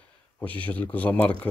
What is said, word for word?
Płaci się tylko za markę